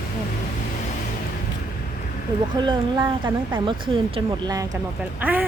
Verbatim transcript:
หรือว่าเขาเลิงล่ากันตั้งแต่เมื่อคืนจนหมดแรงกันหมดไปอ่ะ